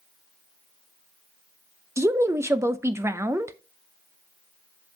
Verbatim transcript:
Do you mean we shall both be drowned?